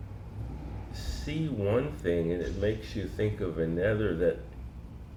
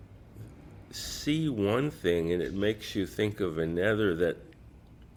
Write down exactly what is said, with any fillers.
see one thing and it makes you think of another that